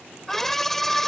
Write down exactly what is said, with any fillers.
(no speech)